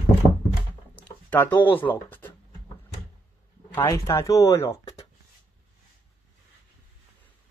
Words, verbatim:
The door's locked. Why is the door locked?